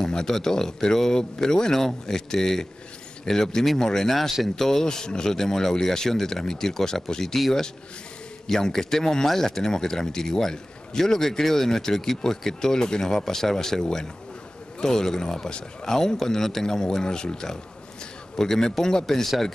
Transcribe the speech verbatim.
Nos mató a todos, pero, pero bueno, este, el optimismo renace en todos, nosotros tenemos la obligación de transmitir cosas positivas y aunque estemos mal, las tenemos que transmitir igual. Yo lo que creo de nuestro equipo es que todo lo que nos va a pasar va a ser bueno, todo lo que nos va a pasar, aun cuando no tengamos buenos resultados. Porque me pongo a pensar